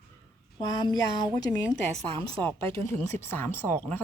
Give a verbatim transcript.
ความยาวก็จะมีตั้งแต่สามศอกไปจนถึงสิบสามศอกนะคะ